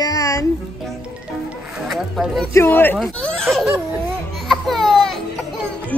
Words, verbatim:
Yan. Do it.